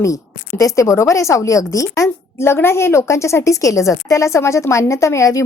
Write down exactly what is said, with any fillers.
मी तेच ते बरोबर आहे सावली अगदी. लग्न हे लोकांच्यासाठीच केलं जातं, त्याला समाजात मान्यता मिळावी